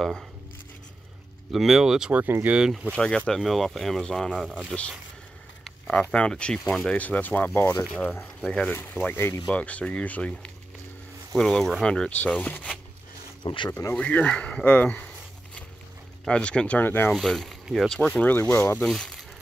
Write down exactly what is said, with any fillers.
Uh, the mill, it's working good, which I got that mill off of Amazon. I, I just, I found it cheap one day, so that's why I bought it. Uh, they had it for like eighty bucks. They're usually a little over a hundred, so I'm tripping over here. Uh, I just couldn't turn it down, but yeah, it's working really well. I've been